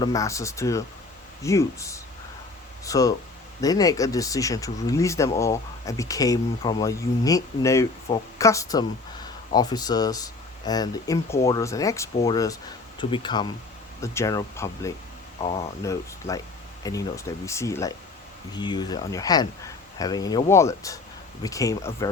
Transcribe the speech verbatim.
the masses to use. So they make a decision to release them all and became from a unique note for custom officers and the importers and exporters to become the general public or notes, like any notes that we see, like you use it on your hand, having in your wallet. It became a very